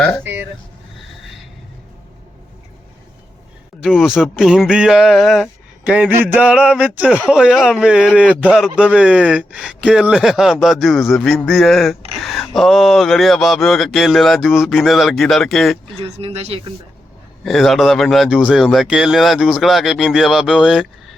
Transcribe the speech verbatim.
ਫੇਰ ਜੂਸ ਪੀਂਦੀ ਐ ਕਹਿੰਦੀ ਜਾਣਾ ਵਿੱਚ ਹੋਇਆ ਮੇਰੇ ਦਰਦ ਵੇ ਕੇਲਿਆਂ ਦਾ ਜੂਸ ਪੀਂਦੀ ਐ ਓ ਗੜੀਆ ਬਾਬੇ ਕੇਲੇ ਦਾ ਜੂਸ ਪੀਂਦੇ ਤੜਕੀ ਤੜਕੇ ਜੂਸ ਨਹੀਂ ਹੁੰਦਾ ਸ਼ੇਕ ਹੁੰਦਾ ਇਹ ਸਾਡਾ ਤਾਂ ਪਿੰਡ ਦਾ ਜੂਸ ਹੀ ਹੁੰਦਾ ਕੇਲੇ ਦਾ ਜੂਸ ਕਢਾ ਕੇ ਪੀਂਦੀ ਆ ਬਾਬੇ ਓਏ